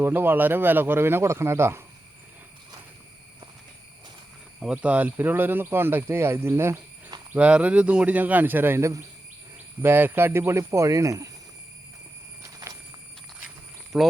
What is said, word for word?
അതുകൊണ്ട് വളരെ വില കുറവിനെ കൊടുക്കണം കേട്ടോ. അപ്പോൾ താല്പര്യമുള്ളവരൊന്ന് കോണ്ടാക്ട് ചെയ്യുക. ഇതിന് വേറൊരു ഇതും കൂടി ഞാൻ കാണിച്ചു തരാം. അതിൻ്റെ ബാക്ക് അടിപൊളി പുഴയാണ്.